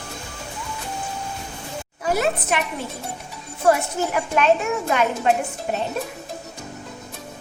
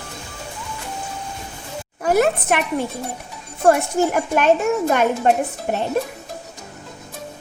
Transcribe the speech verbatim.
Now let's start making it. First we'll apply the garlic butter spread.